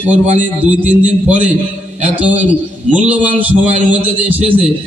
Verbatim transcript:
কোরবানির দুই তিন দিন পরে এত মূল্যবান সময়ের মধ্যে দিয়ে এসেছে।